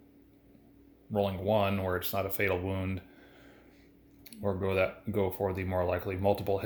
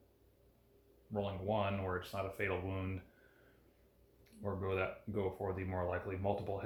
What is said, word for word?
rolling one where it's not a fatal wound, or go that go for the more likely multiple